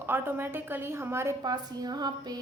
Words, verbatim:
automatically हमारे पास यहाँ पे